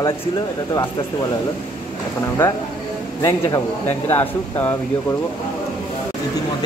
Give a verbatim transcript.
বলা ছিল, এটা তো আস্তে আস্তে বলা হলো। এখন আমরা ল্যাংচা খাবো, ল্যাংচাটা আসুক তা ভিডিও করবো। ইতিমধ্যে